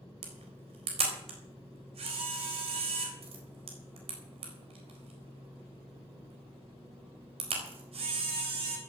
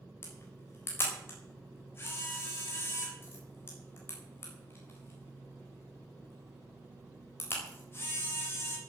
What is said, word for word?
(no speech)